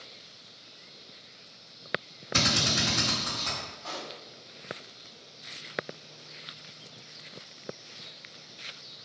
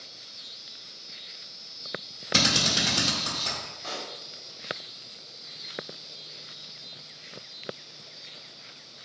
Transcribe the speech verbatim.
(no speech)